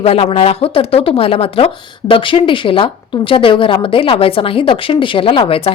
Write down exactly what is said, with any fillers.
लावणार आहोत, तर तो तुम्हाला मात्र दक्षिण दिशेला तुमच्या देवघरामध्ये लावायचा नाही, दक्षिण दिशेला लावायचा आहे.